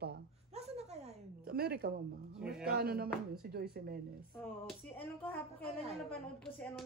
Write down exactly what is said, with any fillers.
pa. Nasaan na kaya yun? No? Sa Amerika, mama. Amerikano naman yun, si Joyce Jimenez. Oo, si anong kahapon, kailan yung napanood ko si ano